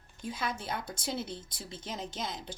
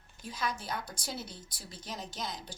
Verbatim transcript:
You have the opportunity to begin again, but